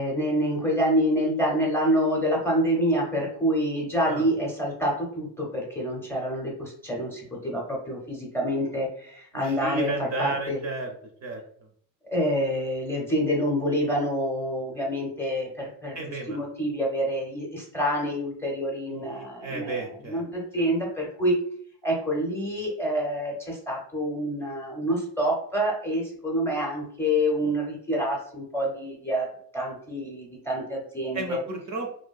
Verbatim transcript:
Ne ne in quegli anni nel da nell'anno della pandemia, per cui già Ah. lì è saltato tutto perché non c'erano le pos ceh non si poteva proprio fisicamente andare a Uscire, far andare, parte certo, certo. ehm, le aziende non volevano ovviamente per per Eh beh, giusti ma motivi avere i estranei ulteriori in Eh in beh, in certo, cer azienda, per cui ecco lì, ehm, c'è stato un uno stop e secondo me anche un ritirarsi un po' di di a tanti di tante Eh, ma aziende. purtro